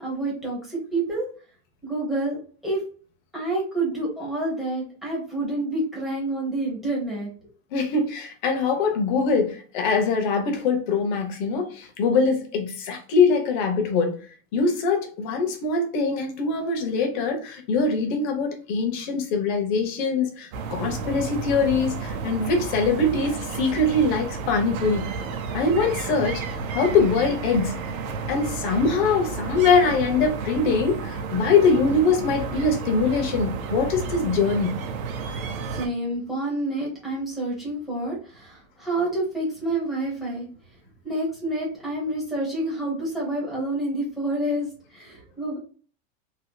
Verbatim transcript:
avoid toxic people? Google, if I could do all that, I wouldn't be crying on the internet. And how about Google as a rabbit hole pro max? You know, Google is exactly like a rabbit hole. You search one small thing, and two hours later, you're reading about ancient civilizations, conspiracy theories, and which celebrities secretly likes pani puri. I once searched how to boil eggs, and somehow, somewhere, I end up reading why the universe might be a stimulation. What is this journey? Same one minute I'm searching for how to fix my Wi Fi. Next minute I'm researching how to survive alone in the forest. Goo-